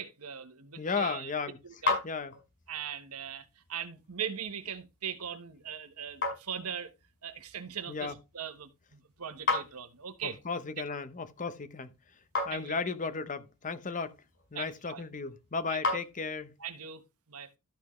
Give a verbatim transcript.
like, uh, with Yeah, uh, yeah, with discussed, yeah, and uh, and maybe we can take on uh, uh, further uh, extension of this yeah. uh, project later on. Of Okay, course we can, thank you, Anne. Of course we can. I'm thank you, glad you brought it up. Thanks a lot. thank Nice you. talking to Bye, you. Bye bye. Take care. and you. Bye.